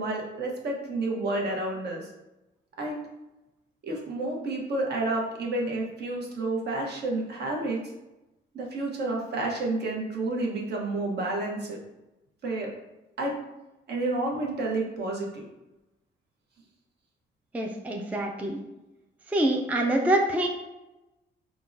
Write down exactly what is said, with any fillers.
while respecting the world around us. And if more people adopt even a few slow fashion habits, the future of fashion can truly become more balanced, fair, and environmentally positive. Yes, exactly. See, another thing